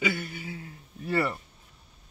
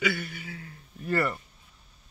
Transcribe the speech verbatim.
Yeah.